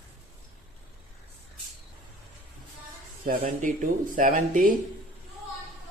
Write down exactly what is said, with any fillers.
seventy-two, seventy,